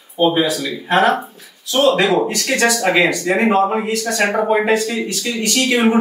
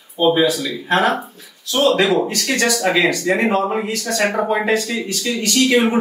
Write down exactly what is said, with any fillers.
Obviously, है ना। सो so, देखो इसके जस्ट अगेंस्ट यानी नॉर्मल ये इसका सेंटर पॉइंट है, इसके इसके इसी के बिल्कुल